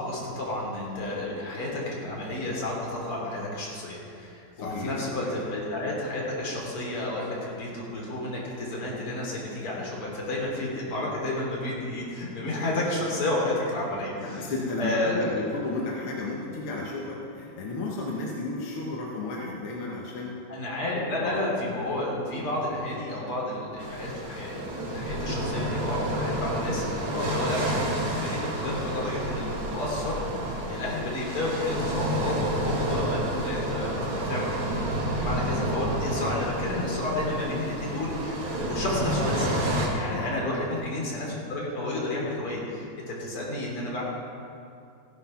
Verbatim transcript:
أصل طبعًا أنت حياتك العملية ساعات بتطغى على حياتك الشخصية، وفي نفس صحيح. الوقت بتاعات حياتك الشخصية أو أهلك في البيت وبيطلبوا منك التزامات تلاقي نفسك بتيجي على شغلك، فدايمًا في في معركة دايمًا ما بين إيه، ما بين حياتك الشخصية وحياتك العملية. بس أنت لمّا أهلك آآ بيطلبوا منك حاجة ممكن تيجي على شغلك، يعني معظم الناس تجيب الشغل رقم واحد دايمًا عشان أنا عارف لا، لا، لا، في ما هو في بعض الأهالي أو بعض ال الحاجات ال الحاجات الشخصية بتبقى بعض بعض الناس بتفضّل الأهل لدرجة إن بتأثّر الأهل اللي يبدأوا يتخانقوا تعمل معنى كذا، فهو الصراع اللي أنا باتكلم الصراع دايمًا ما بين الاتنين دول والشخص نفسه ما ينساش، يعني أنا الواحد ممكن ينسى نفسه لدرجة إن هو يقدر يعمل هواية، أنت بتسألني إن أنا باعمل